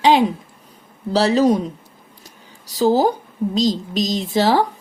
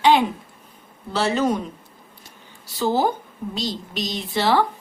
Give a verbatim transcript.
N, balloon. So B, B is a